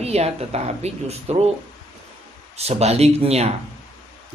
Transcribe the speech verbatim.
dia, tetapi justru sebaliknya.